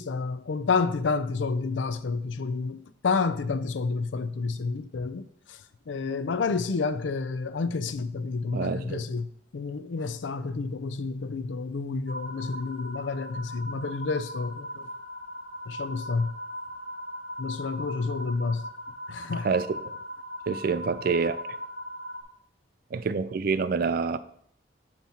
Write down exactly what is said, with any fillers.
Sta con tanti tanti soldi in tasca, perché ci vogliono tanti tanti soldi per fare il turista in Inghilterra. Eh, magari sì, anche, anche sì, capito? Eh, anche sì. In, in estate, tipo così, capito? Luglio, mese di luglio, magari anche sì, ma per il resto lasciamo stare. Ho messo una croce sopra e basta. Eh sì, sì, sì, infatti anche mio cugino me l'ha